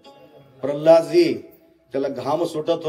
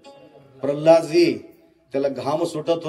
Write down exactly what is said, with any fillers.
प्रल्हादजी त्याला घाम सुटत